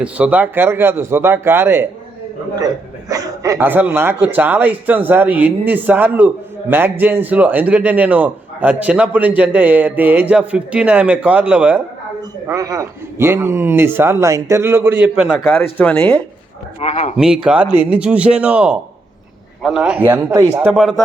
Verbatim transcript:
సుధాకర్ కాదు, సుధాకారే. అసలు నాకు చాలా ఇష్టం సార్. ఎన్నిసార్లు మ్యాగజైన్స్లో, ఎందుకంటే నేను చిన్నప్పటి నుంచి అంటే at the age of fifteen I'm a car lover. ఎన్నిసార్లు నా ఇంటర్వ్యూలో కూడా చెప్పాను నా కార్ ఇష్టమని. మీ కార్లు ఎన్ని చూసానో, ఎంత ఇష్టపడతా